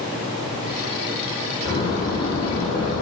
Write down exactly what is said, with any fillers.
(no speech)